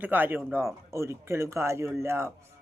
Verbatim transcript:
കാര്യമുണ്ടോ? ഒരിക്കലും കാര്യമില്ല.